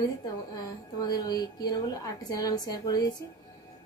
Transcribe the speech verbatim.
তোমাদের ওই কী যেন বললো আরেকটা চ্যানেল আমি শেয়ার করে দিয়েছি,